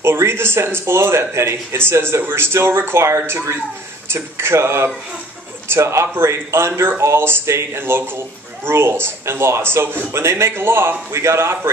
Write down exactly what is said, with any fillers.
Well, read the sentence below that, Penny. It says that we're still required to re to uh, to operate under all state and local rules and laws. So when they make a law, we got to operate.